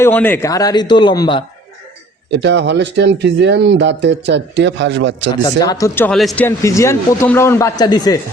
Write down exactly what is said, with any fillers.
অনেক, আর আরই তো লম্বা। এটা হলস্টিয়ান ফ্রিজিয়ান, দাঁতের চারটে, ফার্স্ট বাচ্চা দিছে। দাঁত হচ্ছে হলস্টিয়ান ফ্রিজিয়ান, প্রথম রাউন্ড বাচ্চা দিছে।